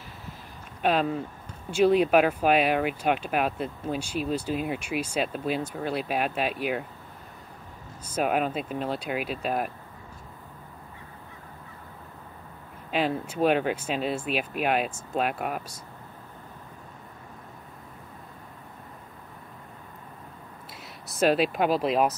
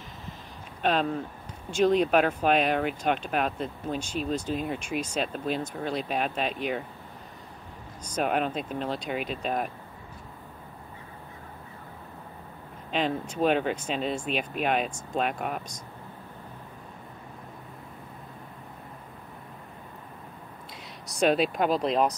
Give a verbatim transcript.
Um, Julia Butterfly, I already talked about that when she was doing her tree set, the winds were really bad that year. So I don't think the military did that. And to whatever extent it is the F B I, it's black ops. So they probably also